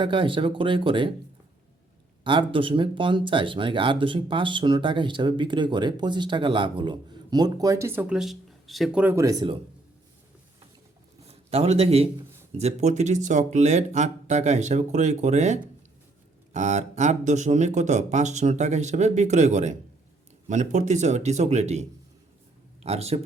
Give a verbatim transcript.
টাকা হিসাবে ক্রয় করে আট দশমিক পঞ্চাশ মানে আট দশমিক পাঁচ শূন্য টাকা হিসাবে বিক্রয় করে পঁচিশ টাকা লাভ হলো। মোট কয়টি চকলেট সে ক্রয় করেছিল? তাহলে দেখি যে প্রতিটি চকলেট আট টাকা হিসাবে ক্রয় করে আর আট দশমিক কত পাঁচ শূন্য টাকা হিসাবে বিক্রয় করে, মানে প্রতিটি চকলেটই। আর সে